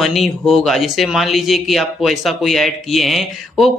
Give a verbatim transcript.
Money होगा। जैसे मान लीजिए कि आपको ऐसा कोई ऐड किए हैं, वो